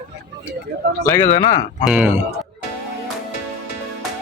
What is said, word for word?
লাগে যায় না। হুম